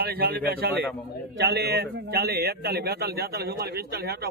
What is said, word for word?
ચાલીસ ચાલીસ ચાલીસ ચાલીસ ચાલીસ એકતાલીસ બેતાલીસ તેતાલીસ ચુમ્માલીસ પિસ્તાલીસ